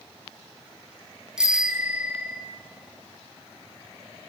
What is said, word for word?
(no speech)